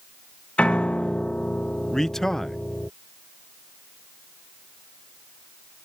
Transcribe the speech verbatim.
Retie.